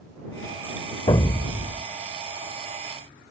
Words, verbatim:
(no speech)